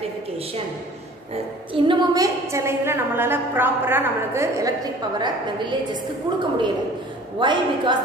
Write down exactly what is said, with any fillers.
Verification. இன்னுமுமே சென்னையில் நம்மளால் ப்ராப்பராக நம்மளுக்கு எலக்ட்ரிக் பவரை இந்த வில்லேஜஸ்க்கு கொடுக்க முடியாது. ஒய்? பிகாஸ்